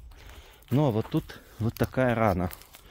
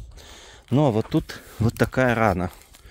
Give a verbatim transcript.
Ну а вот тут вот такая рана.